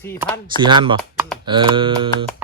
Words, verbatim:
สี่พันสี่พันบ่เออ